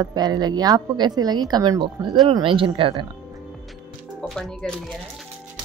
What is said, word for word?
बहुत प्यारी लगी। आपको कैसी लगी कमेंट बॉक्स में ज़रूर मेंशन कर देना। ओपन ही कर लिया है।